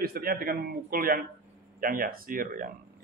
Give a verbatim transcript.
istrinya dengan memukul yang yang yasir, yang